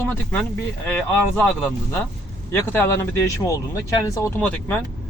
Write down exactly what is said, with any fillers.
Otomatikmen bir e, arıza algılandığında, yakıt ayarlarına bir değişim olduğunda kendisi otomatikmen